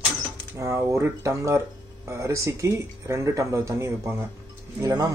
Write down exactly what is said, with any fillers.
ஒரு டம்ளர் அரிசிக்கு ரெண்டு டம்ளர் தண்ணி வைப்பாங்க. இல்லைனா